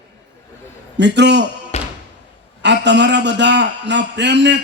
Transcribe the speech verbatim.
મિત્રો, આ તમારા બધાના પ્રેમને